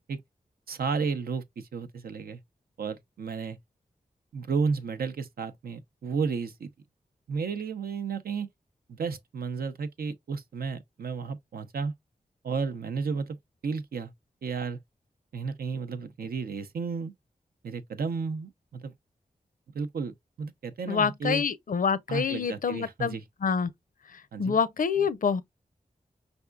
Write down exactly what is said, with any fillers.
ठीक, सारे लोग पीछे होते चले गए और मैंने ब्रोंज़ मेडल के साथ में वो रेस जीती। मेरे लिए कहीं न कहीं बेस्ट मंज़र था कि उस समय मैं वहाँ पहुँचा और मैंने जो मतलब फ़ील किया कि यार कहीं न कहीं मतलब मेरी रेसिंग, मेरे कदम मतलब बिल्कुल मतलब कहते हैं ना दिल वाक़ई वाक़ई आँख लग ये तो जाती थी। हाँ मतलब जी, हाँ, हाँ जी। वाक़ई ये बहुत